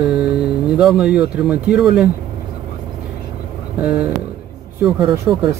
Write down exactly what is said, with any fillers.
Недавно ее отремонтировали. Все хорошо, красиво.